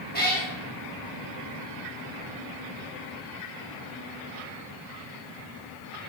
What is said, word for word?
(no speech)